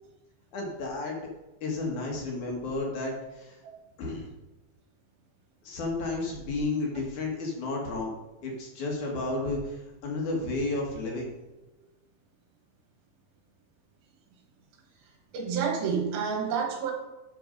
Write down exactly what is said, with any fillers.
And that is a nice remember that sometimes being different is not wrong. It's just about uh, another way of living. Exactly, and that's what